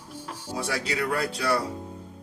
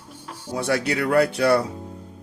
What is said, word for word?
Once I get it right, y'all,